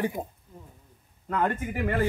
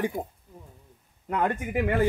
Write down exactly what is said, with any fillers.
அடிப்போம். நான் அடிச்சுக்கிட்டே மேலே